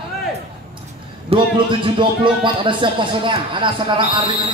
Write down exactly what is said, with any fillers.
dua puluh tujuh dua puluh empat ada siapa saudara? Ada saudara Ari.